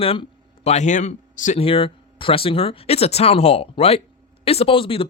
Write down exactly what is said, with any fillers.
them by him sitting here pressing her. It's a town hall, right? It's supposed to be the